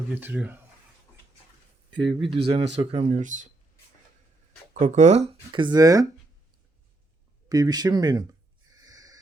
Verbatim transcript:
getiriyor. Evi bir düzene sokamıyoruz. Koko, kızım, bebişim benim.